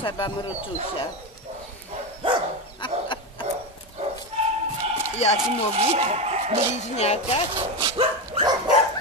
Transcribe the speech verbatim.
Trzeba mruczusia. Jak mówi bliźniaka.